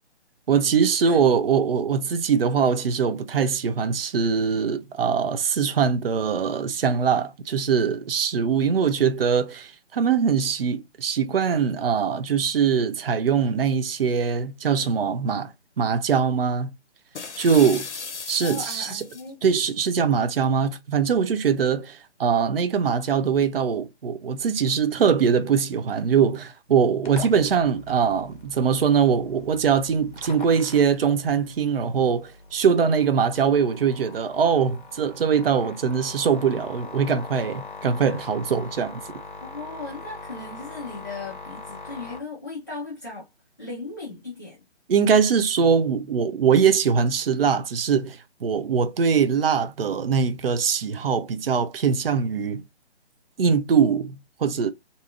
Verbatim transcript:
我其实我我我我自己的话，我其实我不太喜欢吃呃四川的香辣，就是食物，因为我觉得他们很习习惯啊、呃就是采用那一些叫什么麻麻椒吗？就是是对是是叫麻椒吗？反正我就觉得啊、呃那个麻椒的味道我，我我自己是特别的不喜欢。就我我基本上啊、呃怎么说呢？我我我只要经经过一些中餐厅，然后嗅到那个麻椒味，我就会觉得哦，这这味道我真的是受不了，我会赶快赶快逃走这样子。哦，那可能就是你的鼻子对于那个味道会比较灵敏一点。应该是说我我我也喜欢吃辣，只是我我对辣的那个喜好比较偏向于印度或者